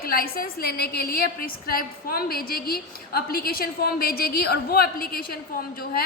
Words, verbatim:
licence लेने के लिए प्रिस्क्राइब्ड फॉर्म भेजेगी, एप्लीकेशन फॉर्म भेजेगी और वो एप्लीकेशन फॉर्म जो है